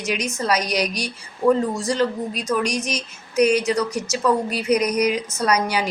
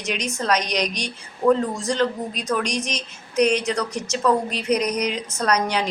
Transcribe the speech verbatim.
ਜਿਹੜੀ ਸਿਲਾਈ ਹੈਗੀ ਉਹ ਲੂਜ਼ ਲੱਗੂਗੀ ਥੋੜ੍ਹੀ ਜਿਹੀ, ਅਤੇ ਜਦੋਂ ਖਿੱਚ ਪਊਗੀ ਫਿਰ ਇਹ ਸਿਲਾਈਆਂ ਨਹੀਂ